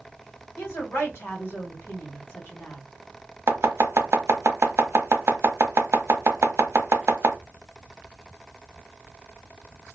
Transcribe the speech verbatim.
He has a right to have his own opinion on such a matter.